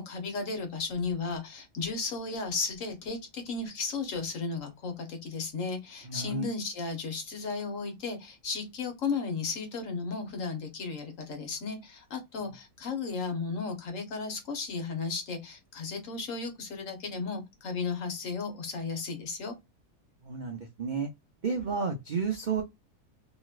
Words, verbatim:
カビが出る場所には重曹や酢で定期的に拭き掃除をするのが効果的ですね。新聞紙や除湿剤を置いて湿気をこまめに吸い取るのも普段できるやり方ですね。あと、家具や物を壁から少し離して風通しを良くするだけでもカビの発生を抑えやすいですよ。そうなんですね。では、重曹